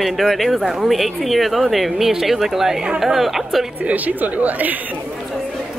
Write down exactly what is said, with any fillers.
And they was like only eighteen years older than me and Shay was looking like, um, I'm twenty-two and she's twenty-one.